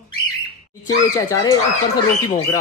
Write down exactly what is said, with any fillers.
नीचे ये चाचा रे ऊपर से रोटी भोंक रहा।